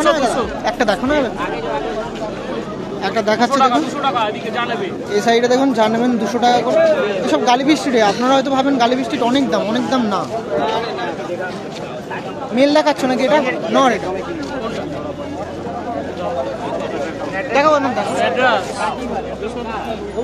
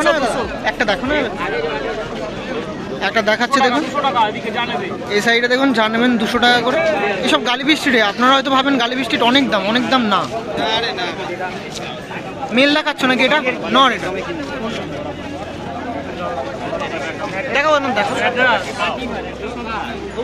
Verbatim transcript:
একটা দেখো না, একটা দেখাচ্ছে দেখুন এই সাইডে দেখুন জানাবেন দুশো টাকা করে। এসব গালিফিশ রে আপনারা হয়তো ভাবেন গালিফিশ অনেক দাম, অনেক দাম না। মেল দেখাচ্ছ নাকি এটা? নর এটা দেখাবো না, দেখো